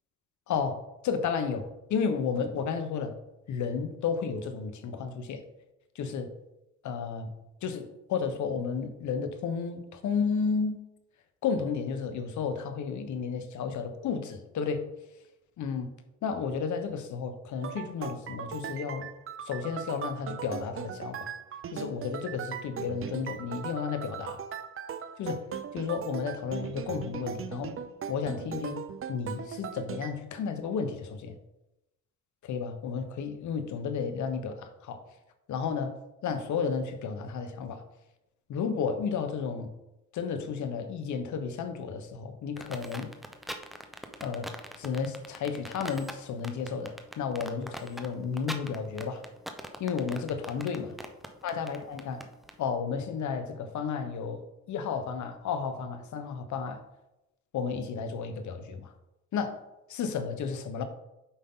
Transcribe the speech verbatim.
哦，这个当然有，因为我们我刚才说了，人都会有这种情况出现，就是呃，就是或者说我们人的通通共同点就是有时候他会有一点点的小小的固执，对不对？嗯，那我觉得在这个时候，可能最重要的是什么，就是要首先是要让他去表达他的想法，就是我觉得这个是对别人的尊重，你一定要让他表达，就是就是说我们在讨论一个共同的问题，然后我想听一听你是怎么样去看待这个问题的，首先可以吧？我们可以，因为总的得让你表达好，然后呢，让所有人去表达他的想法。如果遇到这种真的出现了意见特别相左的时候，你可能呃只能采取他们所能接受的，那我们就采取这种民主表决吧，因为我们是个团队嘛，大家来看一看哦，我们现在这个方案有一号方案、二号方案、三号方案，我们一起来做一个表决嘛，那是什么就是什么了。